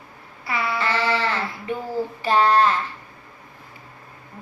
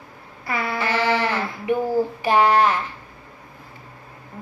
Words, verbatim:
อาดูกา